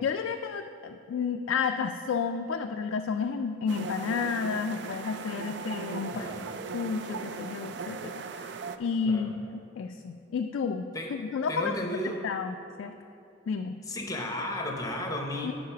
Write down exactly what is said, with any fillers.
Yo diría que ah, cazón, bueno, pero el cazón es en, en empanadas, puedes hacer este como pastucho, y eso. ¿Y tú? Te, ¿Tú, tú no tengo comes entendido. pescado, ¿cierto? Dime. Sí, claro, claro. Mi,